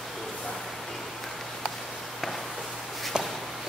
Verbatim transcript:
(no speech)